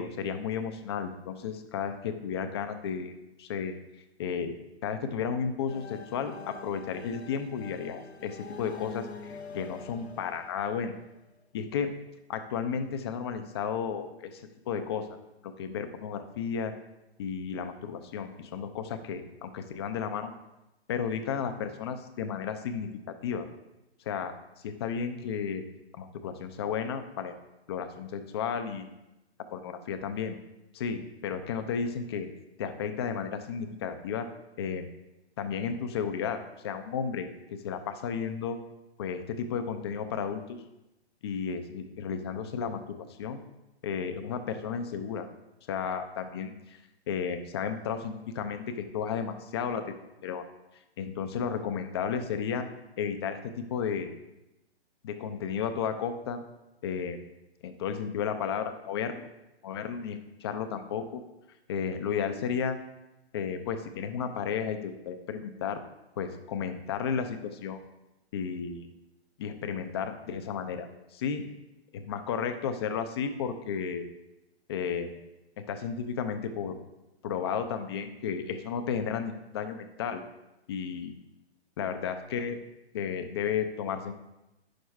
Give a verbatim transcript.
serías muy emocional. Entonces, cada vez que tuvieras ganas de, no sé, eh, cada vez que tuvieras un impulso sexual, aprovecharías el tiempo y harías ese tipo de cosas que no son para nada buenas. Y es que actualmente se ha normalizado ese tipo de cosas, lo que es ver pornografía y la masturbación. Y son dos cosas que, aunque se llevan de la mano, perjudican a las personas de manera significativa. O sea, sí está bien que la masturbación sea buena para exploración sexual y la pornografía también, sí, pero es que no te dicen que te afecta de manera significativa eh, también en tu seguridad. O sea, un hombre que se la pasa viendo pues, este tipo de contenido para adultos y, y realizándose la masturbación eh, es una persona insegura. O sea, también eh, se ha demostrado científicamente que esto baja demasiado la testosterona. Entonces lo recomendable sería evitar este tipo de, de contenido a toda costa, eh, en todo el sentido de la palabra, no verlo, no verlo ni escucharlo tampoco. Eh, lo ideal sería, eh, pues si tienes una pareja y te gusta experimentar, pues comentarle la situación y, y experimentar de esa manera. Sí, es más correcto hacerlo así porque eh, está científicamente por, probado también que eso no te genera ningún daño mental. Y la verdad es que, que debe tomarse